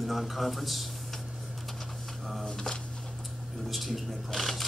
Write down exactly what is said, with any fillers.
non-conference. Um, you know, this team's made progress.